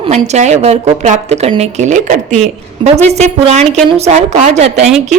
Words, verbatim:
मनचाहे वर को प्राप्त करने के लिए करती है। भविष्य पुराण के अनुसार कहा जाता है कि